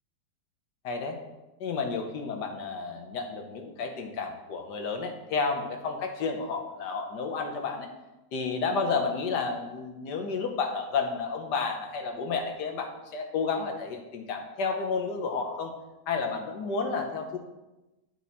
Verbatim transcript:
Hay đấy. Thế nhưng mà nhiều khi mà bạn, à, nhận được những cái tình cảm của người lớn ấy, theo một cái phong cách riêng của họ là họ nấu ăn cho bạn ấy, thì đã bao giờ bạn nghĩ là, ừm, nếu như lúc bạn ở gần, à, ông bà hay là bố mẹ này kia, bạn sẽ cố gắng là thể hiện tình cảm theo cái ngôn ngữ của họ không? Hay là bạn vẫn muốn là theo thức